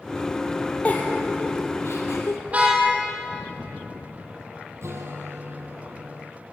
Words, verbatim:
(no speech)